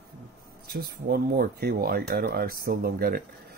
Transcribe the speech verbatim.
Just one more cable. I I don't. I still don't get it.